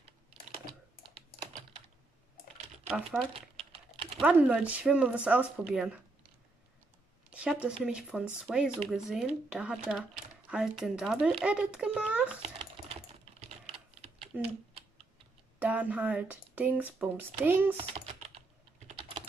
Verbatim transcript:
Ah, fuck. Warte, Leute, ich will mal was ausprobieren. Ich habe das nämlich von Sway so gesehen. Da hat er halt den Double Edit gemacht. Und dann halt Dings, Bums, Dings.